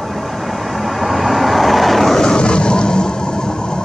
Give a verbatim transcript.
(no speech)